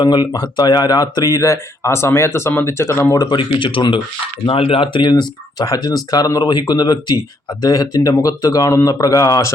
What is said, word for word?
തങ്ങൾ മഹത്തായ ആ രാത്രിയിലെ ആ സമയത്തെ സംബന്ധിച്ചൊക്കെ നമ്മോട് പഠിപ്പിച്ചിട്ടുണ്ട്. എന്നാൽ രാത്രിയിൽ തഹജ്ജുദ് നിസ്കാരം നിർവഹിക്കുന്ന വ്യക്തി അദ്ദേഹത്തിൻ്റെ മുഖത്ത് കാണുന്ന പ്രകാശം